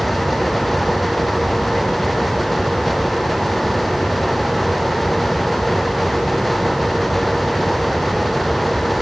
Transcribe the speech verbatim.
(no speech)